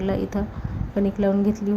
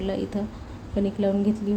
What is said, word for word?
इथं कणिक लावून घेतली